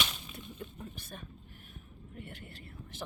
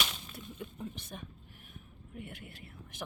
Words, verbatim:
Ito sa. Ari, ari, ari.